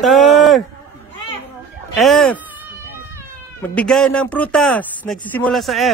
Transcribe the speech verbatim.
Letter F. Magbigay ng prutas. Nagsisimula sa F.